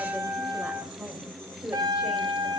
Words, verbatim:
have been to collapse home to exchange